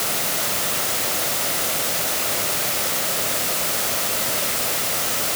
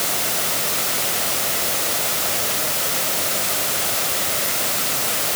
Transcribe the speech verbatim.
(no speech)